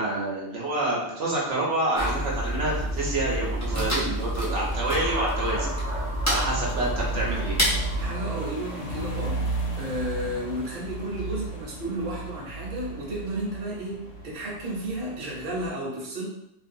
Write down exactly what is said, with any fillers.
اللي هو بتوزع الكهربا اللي إحنا اتعلمناها في الفيزيا أيام وإحنا صغيرين، اللي هو بيبقى على التوالي وعلى التوازي، على حسب بقى أنت بتعمل إيه. حاجة قريبة من كده طبعًا، آآ وبتخلّي كل جزء مسؤول لوحده عن حاجة، وتقدر أنت بقى إيه، تتحكم فيها، تشغّلها أو تفصلها